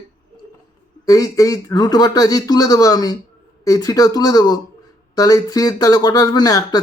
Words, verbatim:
এই এই রুট ওভারটা যেই তুলে দেবো আমি, এই থ্রিটাও তুলে দেবো, তাহলে এই থ্রি তাহলে কটা আসবে না একটা